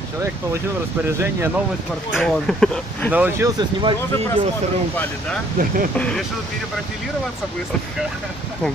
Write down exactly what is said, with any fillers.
Человек получил в распоряжение новый смартфон, научился снимать видео. Тоже просмотры упали, да? Решил перепрофилироваться быстренько.